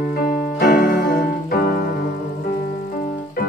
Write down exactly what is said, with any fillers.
(no speech)